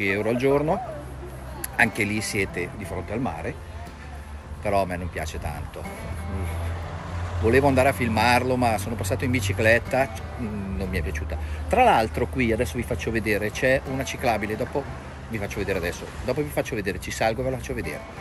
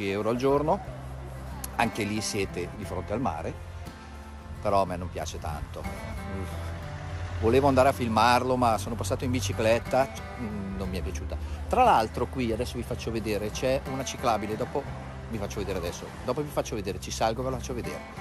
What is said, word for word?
euro al giorno, anche lì siete di fronte al mare, però a me non piace tanto. Volevo andare a filmarlo, ma sono passato in bicicletta, non mi è piaciuta. Tra l'altro qui, adesso vi faccio vedere, c'è una ciclabile, dopo vi faccio vedere adesso, dopo vi faccio vedere, ci salgo e ve la faccio vedere.